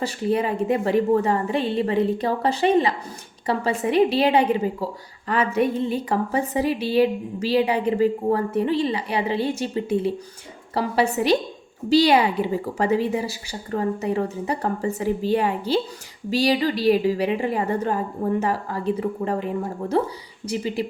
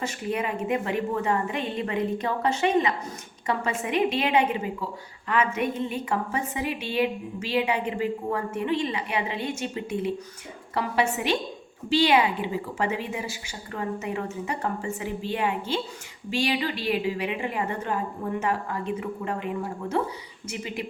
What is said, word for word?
First clear ಆಗಿದೆ. ಬರಿಬೋದಾ ಅಂದರೆ ಇಲ್ಲಿ ಬರೀಲಿಕ್ಕೆ ಅವಕಾಶ ಇಲ್ಲ, ಕಂಪಲ್ಸರಿ ಡಿ ಎಡ್ ಆಗಿರಬೇಕು. ಆದರೆ ಇಲ್ಲಿ compulsory D Ed B Ed ಆಗಿರಬೇಕು ಅಂತೇನು ಇಲ್ಲ. ಅದರಲ್ಲಿ G P ಟಿಲಿ compulsory B A ಆಗಿರಬೇಕು. ಪದವೀಧರ ಶಿಕ್ಷಕರು ಅಂತ ಇರೋದ್ರಿಂದ ಕಂಪಲ್ಸರಿ ಬಿ ಎ ಆಗಿ ಬಿ ಎಡು ಡಿ ಎಡು ಇವೆರಡರಲ್ಲಿ ಯಾವುದಾದ್ರೂ ಆಗಿ ಒಂದು ಆಗಿದ್ರೂ ಕೂಡ ಅವ್ರು ಏನು ಮಾಡ್ಬೋದು, ಜಿ ಪಿ ಟಿ